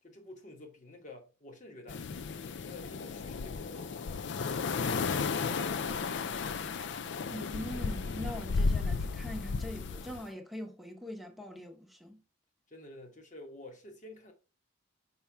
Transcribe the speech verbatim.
就这部处女作比那个，我甚至觉得。嗯，那我们接下来去看一看这一部，正好也可以回顾一下《爆裂无声》。真的真的，就是我是先看，